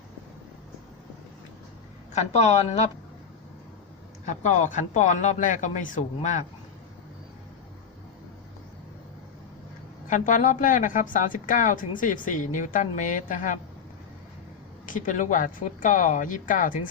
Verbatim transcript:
ขันปอนรอบครับก็ขันปอนรอบแรกก็ไม่สูงมากขันปอนรอบแรกนะครับสามสิบเก้าถึงสี่สิบสี่นิวตันเมตรนะครับคิดเป็นลูกบาศก์ฟุตก็ยี่สิบเก้าถึง